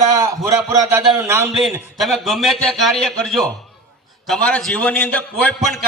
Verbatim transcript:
હુરાપુરા દાદાનું નામ લઈને તમે ગમે તે કાર્ય કરજો, તમારા જીવનની અંદર કોઈ પણ